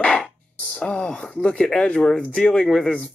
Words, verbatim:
Oh, look at Edgeworth dealing with his